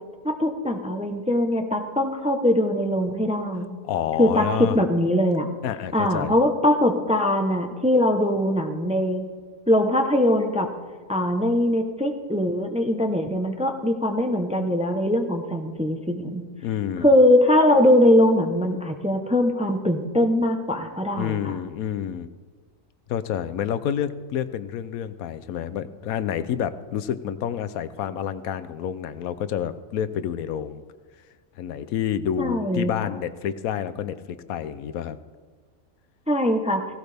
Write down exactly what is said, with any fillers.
ถ้าทุกหนังอเวนเจอร์เนี่ยตั๊กต้องเข้าไปดูในโรงให้ได้อ๋คือตั๊กคิดอแบบนี้เลยอ่ะอ่าอ่าอ่าเข้าใจเพราะว่าประสบการณ์อ่ะที่เราดูหนังในโรงภาพยนตร์กับอ่าใน Netflix หรือในอินเทอร์เน็ตเนี่ยมันก็มีความไม่เหมือนกันอยู่แล้วในเรื่องของแสงสีเสียงอืมคือถ้าเราดูในโรงหนังมันอาจจะเพิ่มความตื่นเต้นมากกว่าก็ได้อืมค่ะอืม เข้าใจเหมือนเราก็เลือกเลือกเป็นเรื่องเรื่องไปใช่ไหมแบบอันไหนที่แบบรู้สึกมันต้องอาศัยความอลังการของโรงหนังเราก็จะแบบเลือกไปดูในโรงอันไหนที่ดูใช่ที่บ้าน Netflix ได้เราก็ Netflix ไปอย่างนี้ป่ะครับใช่ค่ะ